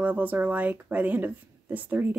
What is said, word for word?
levels are like by the end of this thirty